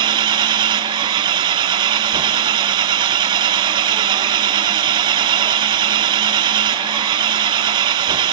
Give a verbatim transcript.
(no speech)